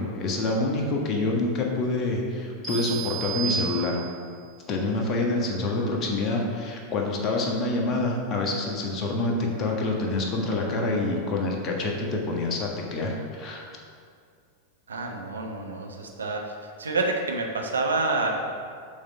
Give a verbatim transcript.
Es lo único que yo nunca pude, pude soportar de mi celular. Tenía una falla en el sensor de proximidad. Cuando estabas en una llamada, a veces el sensor no detectaba que lo tenías contra la cara y con el cachete te ponías a teclear. Ah, no, no, no, eso está... Sí, fíjate que me pasaba